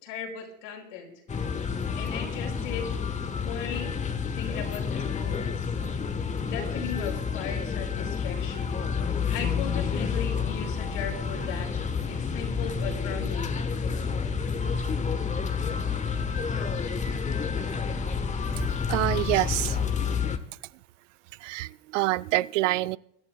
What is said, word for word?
terrible content, and I just sit poorly thinking about the numbers. That feeling of quiet satisfaction. I could definitely use a jar for that. It's simple but grounding. Uh, yes, uh, that line.